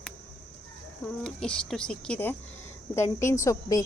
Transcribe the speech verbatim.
ಇಷ್ಟು ಸಿಕ್ಕಿದೆ. ದಂಟಿನ ಸೊಪ್ಪು ಬೇಕು.